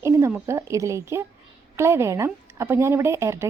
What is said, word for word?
ഇനി നമുക്ക് ഇതിലേക്ക് ക്ലേ വേണം. അപ്പോൾ ഞാനിവിടെ എയർ ഡ്രൈ